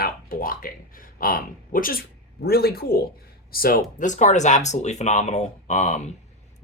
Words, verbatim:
out blocking, um, which is really cool. So this card is absolutely phenomenal. Um,